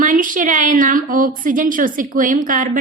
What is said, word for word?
മനുഷ്യരായ നാം oxygen ശ്വസിക്കുകയും carbon